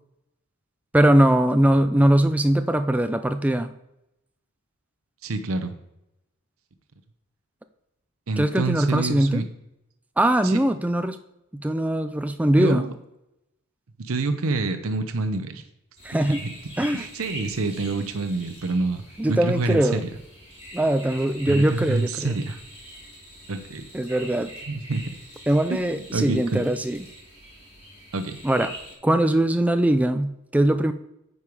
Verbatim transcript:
pero no, no, no lo suficiente para perder la partida. Sí, claro. Sí, claro. ¿Quieres continuar con la Entonces, siguiente? mi- Ah, no, tú sí, no, res- tú no has respondido. yo, yo digo que tengo mucho más nivel. Sí, sí, tengo mucho más nivel, pero no, Yo no quiero también jugar en creo. serio. Nada, tampoco, yo, No yo quiero creo, jugar en yo creo. serio. Ok. Es verdad. Démosle Ok, siguiente, ahora continúa. sí. Ok. Ahora, cuando subes una liga, ¿qué es lo primero?